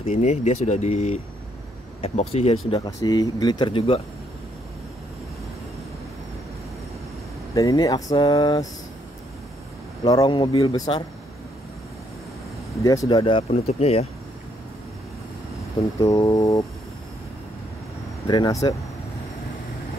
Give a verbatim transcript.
Ini dia sudah di epoxy, dia sudah kasih glitter juga. Dan ini akses lorong mobil besar, dia sudah ada penutupnya ya, penutup drainase.